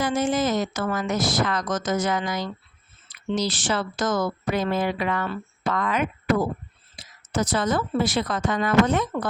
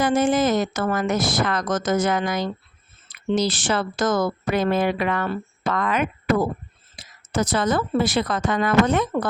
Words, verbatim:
চ্যানেলে তোমাদের স্বাগত জানাই। নিঃশব্দ প্রেমের গ্রাম পার্ট টু। তো চলো বেশি কথা না বলে